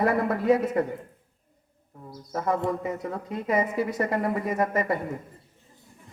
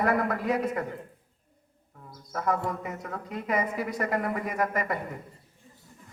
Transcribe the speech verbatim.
पहला नंबर लिया किसका जी? तो साहब बोलते हैं चलो ठीक है, इसके भी सेकंड नंबर लिया जाता है पहले।